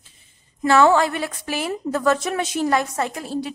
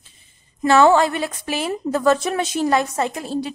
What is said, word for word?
Now I will explain the virtual machine life cycle in detail.